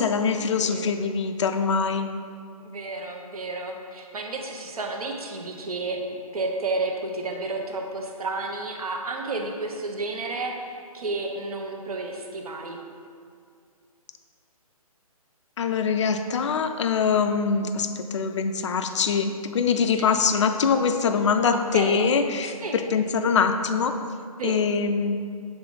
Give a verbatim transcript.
È la mia filosofia di vita ormai. Vero, vero. Ma invece ci sono dei cibi che per te reputi davvero troppo strani, a anche di questo genere, che non proveresti mai? Allora, in realtà, ehm, aspetta, devo pensarci. Quindi ti ripasso un attimo questa domanda a Okay, te per sì, pensare un attimo. sì. Ehm,